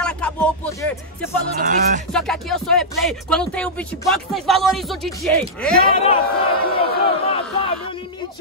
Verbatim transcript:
Ela acabou o poder. Você falou do beat, só que aqui eu sou replay. Quando tem o beatbox, vocês valorizam o D J. Eu não sei que eu vou matar meu limite.